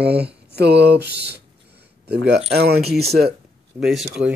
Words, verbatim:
Phillips. They've got Allen key set, basically.